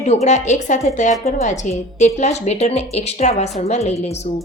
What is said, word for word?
ઢોકળા એકસાથે તૈયાર કરવા છે તેટલા જ બેટરને એક્સ્ટ્રા વાસણમાં લઈ લઈશું।